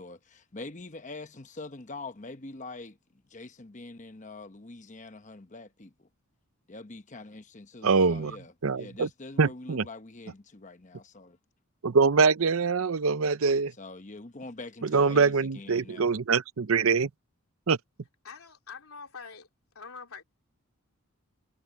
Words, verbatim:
or maybe even add some Southern golf. Maybe like Jason being in uh, Louisiana hunting black people. That'll be kind of interesting too. Oh so, my yeah, God. yeah, that's that's where we look like we heading to right now. So we're going back there now. We're going back there. So yeah, we're going back into. We're going back when Jason goes nuts in three D. I don't. I don't know if I. I don't know if I.